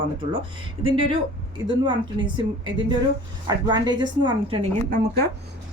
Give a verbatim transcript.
വന്നിട്ടുള്ളൂ. ഇതിൻ്റെ ഒരു ഇതെന്ന് പറഞ്ഞിട്ടുണ്ടെങ്കിൽ സിം ഇതിൻ്റെ ഒരു അഡ്വാൻറ്റേജസ് എന്ന് പറഞ്ഞിട്ടുണ്ടെങ്കിൽ നമുക്ക്